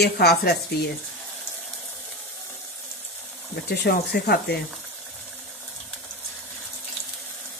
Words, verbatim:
ये खास रेसिपी है, बच्चे शौक से खाते हैं।